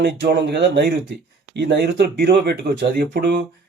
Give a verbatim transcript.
Zone ఉంది కదా, నైరుతి. ఈ నైరుతిలో బీరువా పెట్టుకోవచ్చు. అది ఎప్పుడు